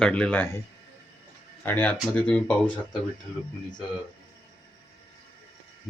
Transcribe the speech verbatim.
काढलेला आहे आणि आतमध्ये तुम्ही पाहू शकता विठ्ठल रुक्मिणीचं